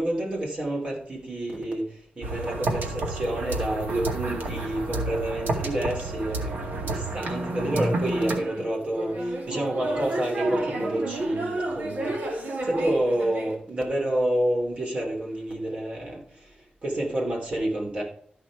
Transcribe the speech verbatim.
contento che siamo partiti in nella conversazione da due punti completamente diversi, distanti da di loro, e poi abbiamo trovato, diciamo, qualcosa che in qualche modo ci accomuna. È stato davvero un piacere condividere queste informazioni con te.